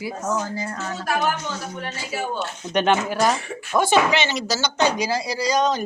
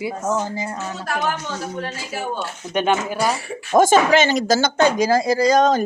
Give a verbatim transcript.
Oo, na anak ko. Dawa mo, sa pula na ikaw. Udan namin ira. Oh, siyempre, nang idanak tayo, ginang ira yun.